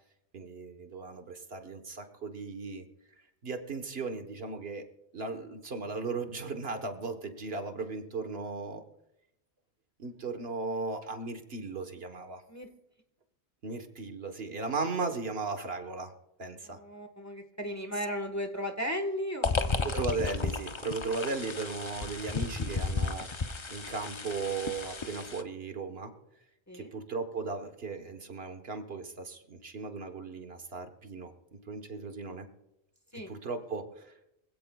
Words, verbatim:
Quindi dovevano prestargli un sacco di di attenzioni e diciamo che la insomma, la loro giornata a volte girava proprio intorno intorno a Mirtillo si chiamava. Mir Mirtillo, sì. E la mamma si chiamava Fragola, pensa. Oh, ma che carini, ma erano due trovatelli o due trovatelli, sì, proprio trovatelli, erano degli amici che hanno un campo appena fuori Roma, che Sì. purtroppo da perché insomma è un campo che sta s in cima ad una collina, sta a Arpino, in provincia di Frosinone, e Sì. purtroppo